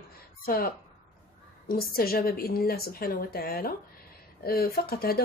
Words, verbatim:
فمستجابه باذن الله سبحانه وتعالى. فقط هذا